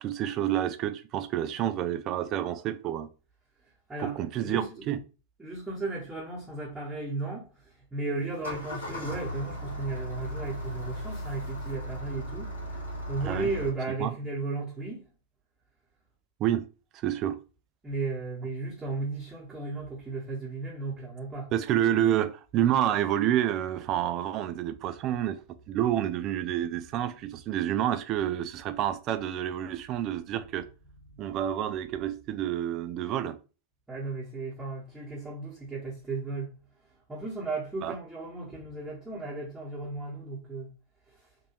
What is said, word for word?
toutes ces choses-là, est-ce que tu penses que la science va les faire assez avancer pour, euh, Alors, pour qu'on puisse dire juste, ok. Juste comme ça, naturellement, sans appareil, non. Mais euh, lire dans les pensées, ouais, je pense qu'on y arrivera un jour avec les neurosciences, hein, avec les petits appareils et tout. Voler ah, euh, bah, avec une aile volante, oui. Oui, c'est sûr. Mais, euh, mais juste en modifiant le corps humain pour qu'il le fasse de lui-même, non, clairement pas. Parce que le, le, l'humain a évolué, enfin, euh, avant on était des poissons, on est sorti de l'eau, on est devenu des, des singes, puis ensuite des humains. Est-ce que ce serait pas un stade de l'évolution de se dire que on va avoir des capacités de, de vol? Ouais, non, mais c'est. Enfin, tu veux qu'elles sortent d'où ces capacités de vol? En plus, on n'a plus aucun bah. environnement auquel nous adapter, on a adapté l'environnement à nous, donc. Euh...